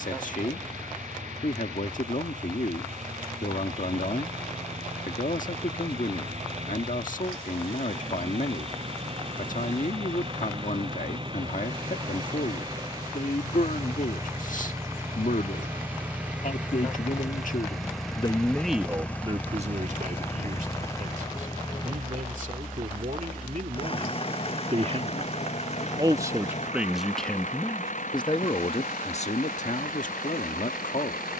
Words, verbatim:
said she. "We have waited long for you, your uncle and I. The girls have become willing, and are sought in marriage by many. But I knew you would come one day, and I have kept them for you." "They burn villages, murder, outrage women and children. They nail their prisoners by the ears to fences, leave them so till morning and in the morning they hang them. All sorts of things you can't imagine." As they were ordered, and soon the tower was glowing like coal.